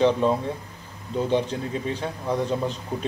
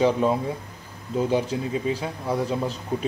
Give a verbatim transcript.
और लौंग है, दो दालचीनी के पीस हैं, आधा चम्मच कुटी